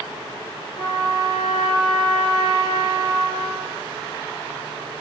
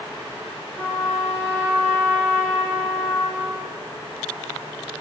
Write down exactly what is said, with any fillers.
(no speech)